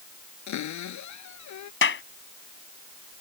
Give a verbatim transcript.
(no speech)